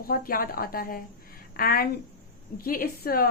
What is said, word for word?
बहुत याद आता है। एंड ये इस